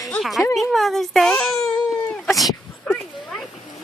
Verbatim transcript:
Happy Mother's Day.